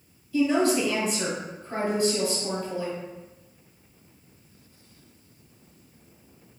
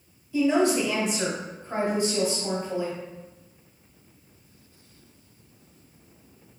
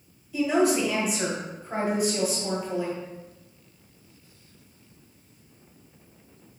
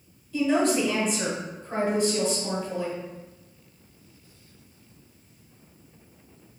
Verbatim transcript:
He knows the answer, cried Lucille scornfully.